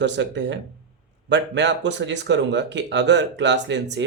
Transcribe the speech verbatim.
कर सकते हैं। बट मैं आपको सजेस्ट करूँगा कि अगर क्लास लेंथ से